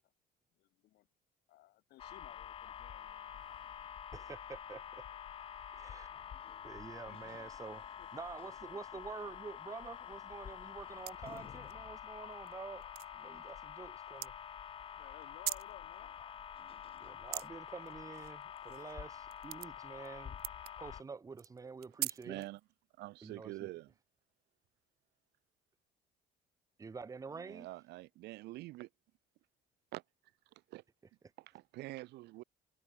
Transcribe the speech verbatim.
I think she might work for the game. Yeah, man. So, nah, what's the what's the word, good brother? What's going on? You working on content, man? What's going on, dog? I know you got some jokes coming. Man, no, what up, man? Yeah, I've been coming in for the last few weeks, man. Posting up with us, man. We appreciate man, it. Man, I'm you sick of it. You got in the rain? Man, I, I didn't leave it. Pants was